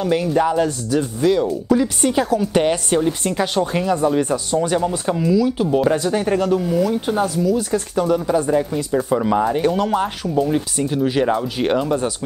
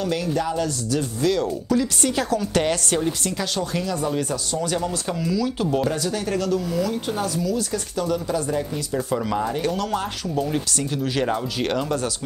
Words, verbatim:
também Dallas DeVille. O lip sync acontece, é o lip sync Cachorrinhas da Luísa Sonza, e é uma música muito boa. O Brasil tá entregando muito nas músicas que estão dando pras drag queens performarem. Eu não acho um bom lip sync no geral de ambas as queens.